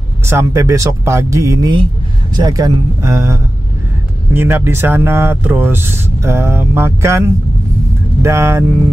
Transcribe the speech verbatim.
sampai besok pagi ini saya akan uh, nginap di sana, terus uh, makan dan